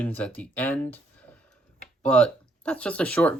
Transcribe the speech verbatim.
at the end, but that's just a short